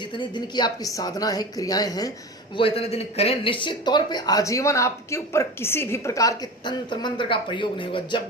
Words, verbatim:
जितने दिन की आपकी साधना है, क्रियाएं हैं, वो इतने दिन करें। निश्चित तौर पे आजीवन आपके ऊपर किसी भी प्रकार के तंत्र मंत्र का प्रयोग नहीं होगा। जब